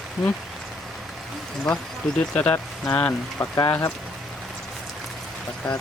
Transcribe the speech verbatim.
หืมบ่ดืดๆดัดๆนานปากกาครับปากกา